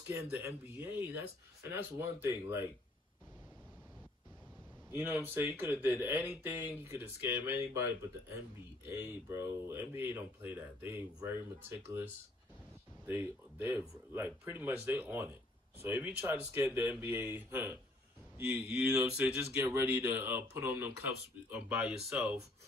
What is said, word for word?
getting the N B A. That's and that's one thing. Like, you know what I'm saying? You could have did anything. You could have scammed anybody, but the N B A, bro. N B A don't play that. They very meticulous. They they're like pretty much they on it. So if you try to scam the N B A, huh, you you know what I'm saying? Just get ready to uh, put on them cuffs uh, by yourself.